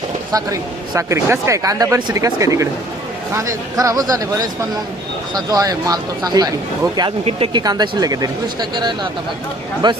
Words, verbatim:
साखरी साखरी कसं काय कांदा परिस्थिती कसं काय तिकडे? कांदे खराबच झाले बरेच, पण मग जो आहे माल तो चांगला आहे. ओके, अजून किती टक्के कांदा शिल्लक आहे तरी? वीस टक्के राहिला आता बस.